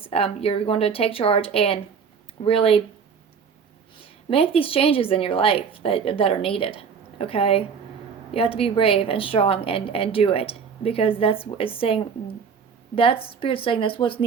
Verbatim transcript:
um, you're going to take charge and really make these changes in your life that, that are needed, okay? You have to be brave and strong and, and do it, because that's it's saying, that's Spirit saying that's what's needed.